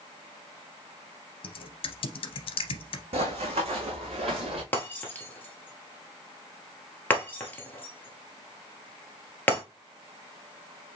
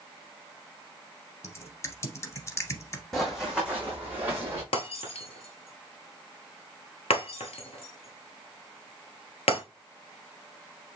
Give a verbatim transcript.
(no speech)